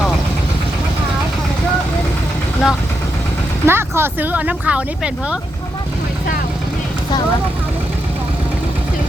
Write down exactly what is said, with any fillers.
เนาะนะขอซื้อเอาน้ำขาวนี่เป็นเพิ่มเพราะว่าหวยเจ้าเจ้าซื้อ